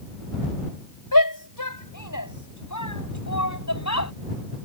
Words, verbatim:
Mister Penis, turn toward the mountain.